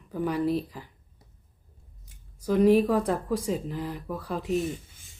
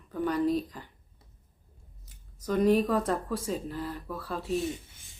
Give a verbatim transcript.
ประมาณนี้ค่ะส่วนนี้ก็จับคู่เสร็จนะก็เข้าที่